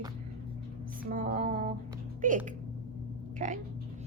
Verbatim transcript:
small, big, okay?